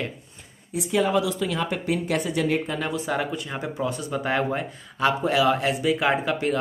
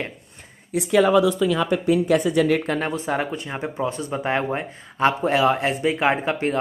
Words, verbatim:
है। इसके अलावा दोस्तों यहाँ पे पिन कैसे जनरेट करना है वो सारा कुछ यहाँ पे प्रोसेस बताया हुआ है। आपको एस बी आई कार्ड का